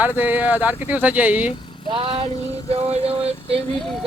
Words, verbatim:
दाढ किती दिवसाची आहे ही? दाढ ही जवळजवळ तेवीस